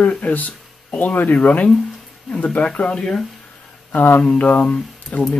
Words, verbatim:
is already running in the background here, and um, it'll be